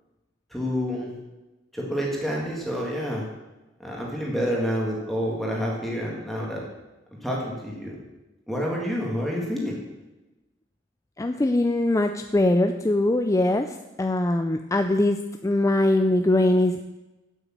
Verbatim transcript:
two chocolate candy. So yeah, uh, I'm feeling better now with all what I have here, and now that I'm talking to you. What about you? How are you feeling? I'm feeling much better too, yes. Um, at least my migraine is